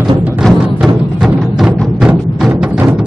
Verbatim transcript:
(no speech)